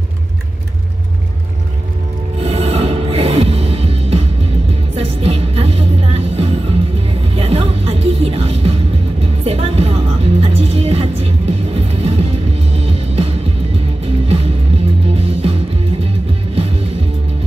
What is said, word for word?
そして監督は矢野明宏、背番号はちじゅうはち。